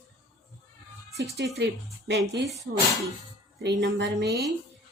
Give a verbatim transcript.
Sixty three पैंतीस होती। Three number में